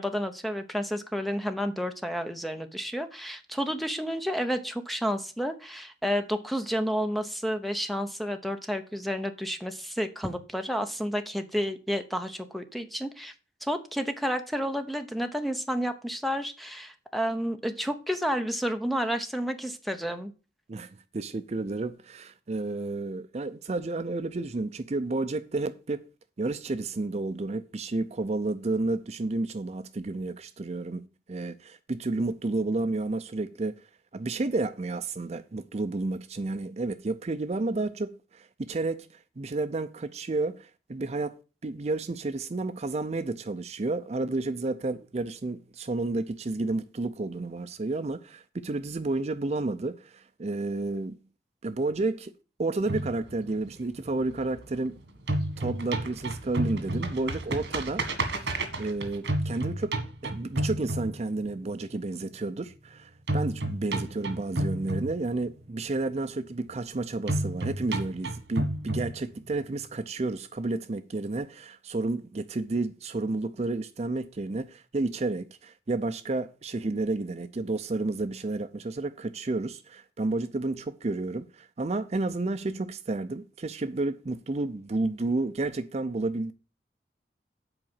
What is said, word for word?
Arabadan atıyor ve Prenses Corellie'nin hemen dört ayağı üzerine düşüyor. Todd'u düşününce evet, çok şanslı. Eee, dokuz canı olması ve şansı ve dört ayak üzerine düşmesi kalıpları aslında kediye daha çok uyduğu için Todd kedi karakteri olabilirdi. Neden insan yapmışlar? Emm, eee, çok güzel bir soru. Bunu araştırmak isterim. Teşekkür ederim. Ee, yani sadece hani öyle bir şey düşündüm. Çünkü BoJack'te hep bir yarış içerisinde olduğunu, hep bir şeyi kovaladığını düşündüğüm için ona at figürünü yakıştırıyorum. Ee, bir türlü mutluluğu bulamıyor ama sürekli bir şey de yapmıyor aslında mutluluğu bulmak için. Yani evet yapıyor gibi ama daha çok içerek bir şeylerden kaçıyor. Bir hayat bir, bir yarışın içerisinde ama kazanmaya da çalışıyor. Aradığı şey zaten yarışın sonundaki çizgide mutluluk olduğunu varsayıyor ama bir türlü dizi boyunca bulamadı. Ee, ya BoJack ortada bir karakter diyebilirim. Şimdi iki favori karakterim Todd'la Princess Caroline dedim. BoJack ortada. Ee, kendimi çok birçok insan kendine BoJack'e benzetiyordur. Ben de çok benzetiyorum bazı yönlerine. Yani bir şeylerden sürekli bir kaçma çabası var. Hepimiz öyleyiz. Bir, bir gerçeklikten hepimiz kaçıyoruz. Kabul etmek yerine sorun getirdiği sorumlulukları üstlenmek yerine ya içerek ya başka şehirlere giderek ya dostlarımızla bir şeyler yapmaya çalışarak kaçıyoruz. Ben BoJack'te bunu çok görüyorum. Ama en azından şey çok isterdim. Keşke böyle mutluluğu bulduğu, gerçekten bulabildiği